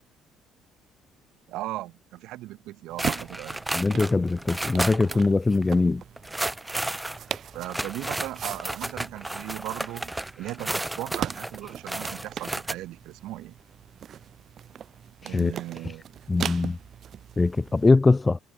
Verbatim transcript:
اه كان في حد بيختفي اه اعتقد ايوه. البنت اللي كانت بتختفي، انا فاكر الفيلم ده فيلم جميل. ف- فدي مثلا آه، مثلا كان في برضه اللي هي كانت بتتوقع الحاجات الوحشه اللي ممكن تحصل في الحياه دي، كان اسمه ايه؟ إيه، آه، مم، فاكر. طب ايه القصه؟